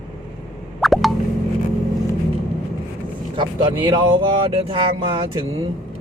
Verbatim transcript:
ครับตอนนี้เราก็เดินทางมาถึง